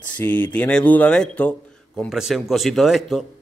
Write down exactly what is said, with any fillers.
Si tiene duda de esto, cómprese un cosito de esto.